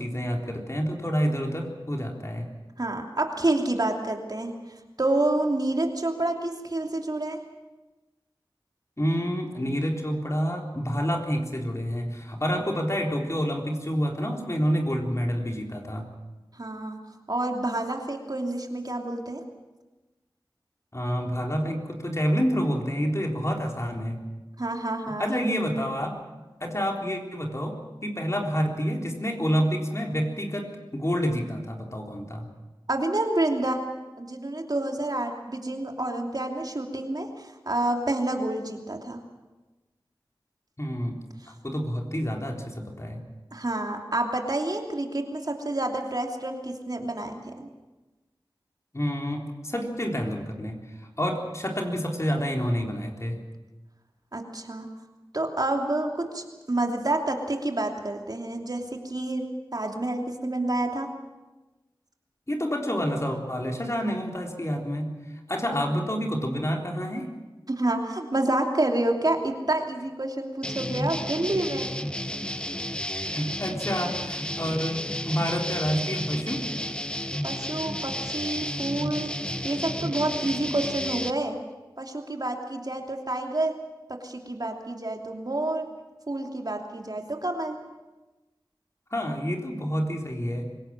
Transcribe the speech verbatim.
चीज़ें याद करते हैं तो थोड़ा इधर-उधर हो जाता है। हाँ, अब खेल की बात करते हैं। तो नीरज चोपड़ा किस खेल से जुड़े हैं? उम, नीरज चोपड़ा भाला फेंक से जुड़े हैं और आपको पता है टोक्यो ओलंपिक्स जो हुआ था ना उसमें इन्होंने गोल्ड मेडल भी जीता था। हाँ, और भाला फेंक को इंग्लिश में क्या बोलते हैं? अ, भाला फेंक को तो जैवलिन थ्रो बोलते हैं, ये तो ये बहुत आसान है। हाँ, हाँ, अच्छा हाँ। ये बताओ आप अच्छा आप ये बताओ कि पहला भारतीय जिसने ओलंपिक्स में व्यक्तिगत गोल्ड जीता था, बताओ कौन था? अभिनव बिंद्रा, जिन्होंने दो हज़ार आठ बीजिंग ओलंपियाड में शूटिंग में अ, पहला गोल्ड जीता था। हुँ, आपको तो बहुत ही ज़्यादा अच्छे से पता है। हाँ, आप बताइए क्रिकेट में सबसे ज्यादा टेस्ट रन किसने बनाए थे? हुँ, सचिन तेंदुलकर ने और शतक भी सबसे ज़्यादा इन्होंने ही बनाए थे। अच्छा, तो अब कुछ मजेदार तथ्य की बात करते हैं, जैसे कि ताजमहल किसने बनवाया था? ये तो बच्चों वाला सवाल है, शाहजहाँ ने मुमताज़ की याद में। अच्छा आप बताओ कि कुतुब मीनार कहाँ है? हाँ, मजाक कर रहे हो क्या? इतना इजी क्वेश्चन पूछोगे आप? दिल्ली में। अच्छा और भारत का राष्ट्रीय पशु? पशु, पक्षी, फूल, ये सब तो बहुत इजी क्वेश्चन हो गए। पशु की बात की जाए तो टाइगर, पक्षी की बात की जाए तो मोर, फूल की बात की जाए तो कमल। हाँ, ये तो बहुत ही सही है।